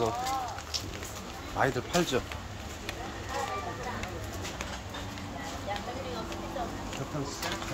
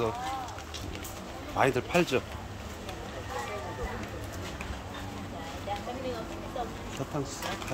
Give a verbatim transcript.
많이들 팔죠. 사탕